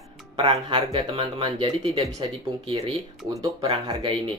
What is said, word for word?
perang harga teman-teman. Jadi tidak bisa dipungkiri untuk perang harga ini.